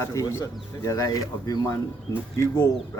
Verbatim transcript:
જ્યાદા એ અભિમાન ઈગો